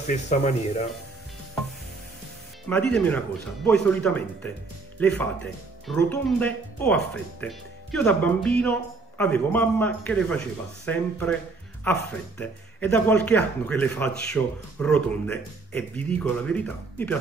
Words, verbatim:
stessa maniera. Ma ditemi una cosa, voi solitamente le fate rotonde o a fette? Io da bambino avevo mamma che le faceva sempre a fette e da qualche anno che le faccio rotonde e vi dico la verità, mi piace.